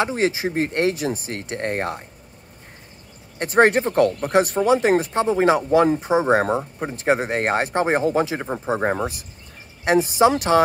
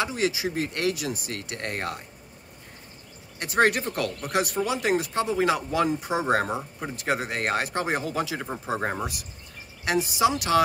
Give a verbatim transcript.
How do we attribute agency to A I? It's very difficult because, for one thing, there's probably not one programmer putting together the A I. It's probably a whole bunch of different programmers. And sometimes